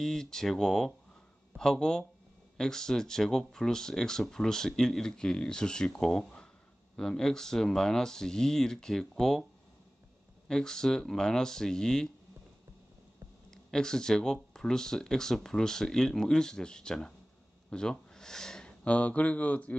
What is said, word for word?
이 제곱하고 x제곱 플러스 x 플러스 일 이렇게 있을 수 있고, 그 다음 x 마이너스 이 이렇게 있고, x 마이너스 이 x제곱 플러스 x 플러스 일 뭐 이럴 수 될 수 있잖아. 그죠? 어, 그리고